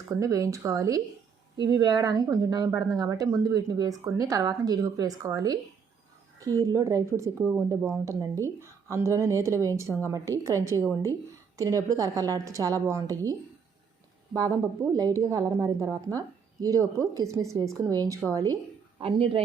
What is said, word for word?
వేసుకుని వేయించుకోవాలి. ఇవి వేయడానికి కొంచెం టైం పడుతుంది కాబట్టి ముందు వీటిని వేసుకుని తర్వాత జీడిపప్పు వేసుకోవాలి. కీర్లో డ్రై ఫ్రూట్స్ ఎక్కువగా ఉంటే బాగుంటుందండి. అందులోనే నేతిలో వేయించుతాం కాబట్టి క్రంచీగా ఉండి తినేటప్పుడు కరకరలాడుతూ చాలా బాగుంటాయి. బాదం పప్పు లైట్గా కలర్ మారిన తర్వాత జీడిపప్పు కిస్మిస్ వేసుకుని వేయించుకోవాలి. అన్ని డ్రై